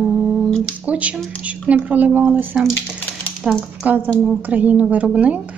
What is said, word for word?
скотчем, щоб не проливалося. Так, вказано країну-виробник.